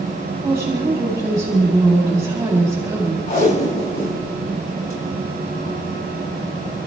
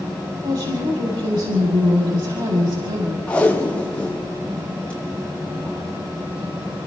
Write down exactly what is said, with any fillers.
Well, she had her place in the world as high as ever.